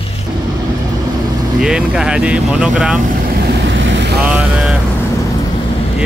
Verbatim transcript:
ये इनका है जी मोनोग्राम, और